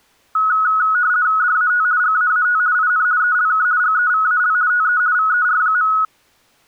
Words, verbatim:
(no speech)